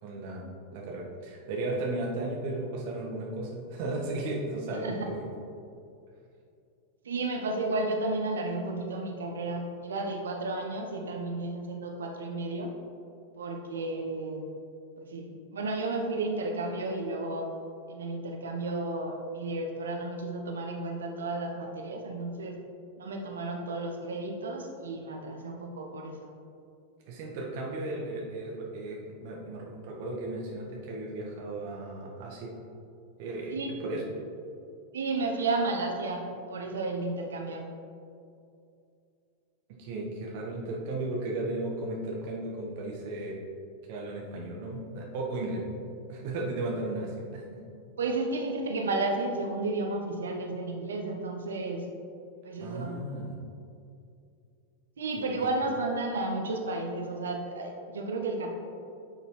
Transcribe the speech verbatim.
con la, la carrera. Debería haber terminado este año, pero pasaron algunas cosas, así que nos salvó un poquito. Sí, me pasó igual, yo también alargué un poquito mi carrera. Era de cuatro años y terminé haciendo cuatro y medio, porque, pues sí, bueno, yo me fui de intercambio y luego en el intercambio mi directora no me quiso tomar en cuenta todas las materias, entonces no me tomaron todos los créditos y me atrasé un poco por eso. Ese intercambio, el, el- el- eh, me, me recuerdo que mencionaste que habías viajado a Asia. Eh, ¿Es Sí, por eso? sí, me fui a Malasia por eso el intercambio. Qué, qué raro el intercambio, porque acá tenemos como intercambio con países que hablan español, ¿no? O, o inglés. Pero a ti te mandaron a Asia. Pues es que fíjate que Malasia el segundo idioma oficial es el inglés, entonces, pues eso. Ah, Sí, pero qué, igual nos mandan a muchos países, o sea, eh, yo creo que el